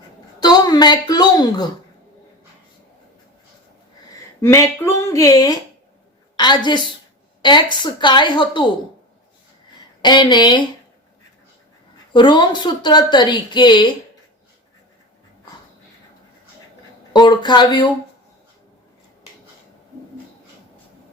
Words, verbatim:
तो मैकलुंग, મેકલુંગે આ જે એક્સ કાય હતું એને રોંગ સૂત્ર તરીકે ઓળખાવ્યું.